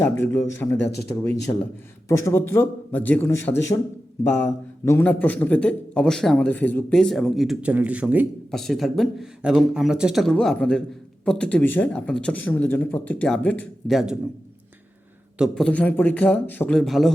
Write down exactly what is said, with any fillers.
আপডেটগুলো সামনে দেওয়ার চেষ্টা করবো ইনশাল্লাহ। প্রশ্নপত্র বা যে কোনো সাজেশন বা নমুনার প্রশ্ন পেতে অবশ্যই আমাদের ফেসবুক পেজ এবং ইউটিউব চ্যানেলটির সঙ্গেই পাশে থাকবেন এবং আমরা চেষ্টা করব আপনাদের প্রত্যেকটি বিষয় আপনাদের ছোট শ্রমিকদের জন্য প্রত্যেকটি আপডেট দেওয়ার জন্য। তো প্রথম সাময়িক পরীক্ষা সকলের ভালো